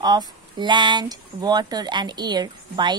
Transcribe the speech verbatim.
of land, water and air by